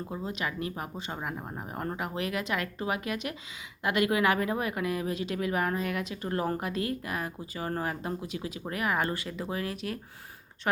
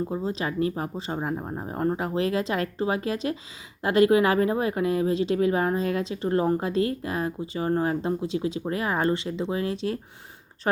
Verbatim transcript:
করবো, চাটনি পাঁপড় সব রান্না বান্না হবে। অন্যটা হয়ে গেছে, আর একটু বাকি আছে, তাড়াতাড়ি করে নামিয়ে নেবো। এখানে ভেজিটেবিল বানানো হয়ে গেছে, একটু লঙ্কা দিই কুচানো একদম কুচি কুচি করে, আর আলু সেদ্ধ করে নিয়েছি।